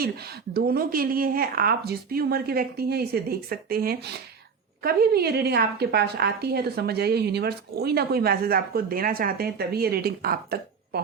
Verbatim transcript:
दोनों के लिए है। आप जिस भी उम्र के व्यक्ति हैं इसे देख सकते हैं। कभी भी ये रीडिंग आपके पास आती है तो समझ जाइए यूनिवर्स कोई ना कोई मैसेज आपको देना चाहते हैं, तभी ये रीडिंग आप तक